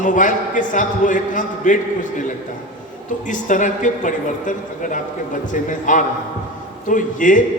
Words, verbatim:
Mobile के साथ वो एकांत बेड खोजने लगता है। तो इस तरह के परिवर्तन अगर आपके बच्चे में आ रहे हैं तो ये